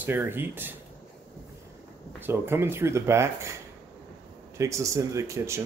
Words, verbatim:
stair heat. So coming through the back takes us into the kitchen.